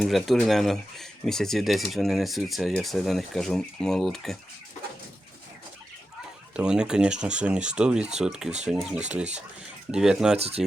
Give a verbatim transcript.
Температури, мабуть, місяців десять вони несуться, я все до них кажу молодки. То вони, звісно, сьогодні сто відсотків сьогодні знеслися. дев'ятнадцять